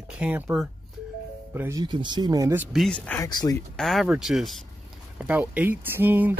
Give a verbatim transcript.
camper. But as you can see, man, this beast actually averages about eighteen